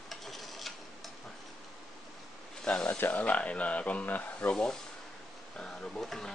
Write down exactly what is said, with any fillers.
Ta đã trở lại là con robot à, robot